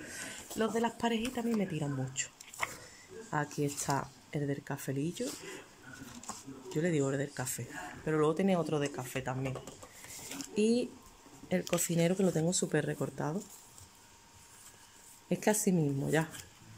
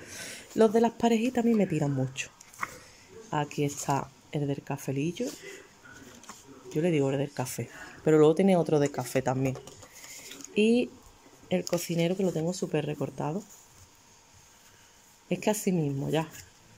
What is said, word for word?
Los de las parejitas a mí me tiran mucho. Aquí está el del cafelillo. Yo le digo el del café, pero luego tiene otro de café también. Y el cocinero, que lo tengo súper recortado. Es que así mismo ya.